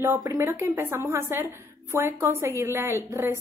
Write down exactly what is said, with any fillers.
Lo primero que empezamos a hacer fue conseguirle a él